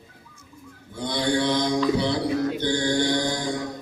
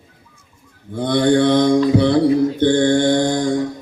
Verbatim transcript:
Ayang Bante